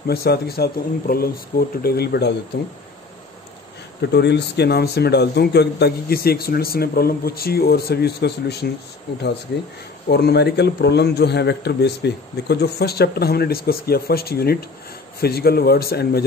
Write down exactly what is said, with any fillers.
मैं साथ के साथ उन प्रॉब्लम्स को ट्यूटोरियल पे डाल देता हूँ। ट्यूटोरियल्स के नाम से मैं डालता हूँ क्योंकि ताकि किसी एक स्टूडेंट्स ने प्रॉब्लम पूछी और सभी उसका सोल्यूशन उठा सके। और न्यूमेरिकल प्रॉब्लम जो है वेक्टर बेस पे, देखो जो फर्स्ट चैप्टर हमने डिस्कस किया, first unit physical words and major